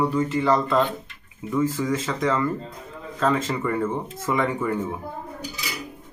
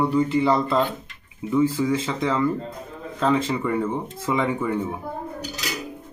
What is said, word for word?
দুইটি লাল তার দুই সুইচের সাথে আমি কানেকশন করে নেব, সোল্ডারিং করে নেব।